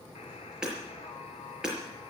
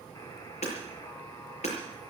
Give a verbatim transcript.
(no speech)